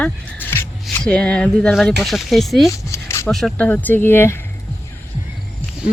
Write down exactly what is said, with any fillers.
দিদার বাড়ি প্রসাদ খাইছি। প্রসাদটা হচ্ছে গিয়ে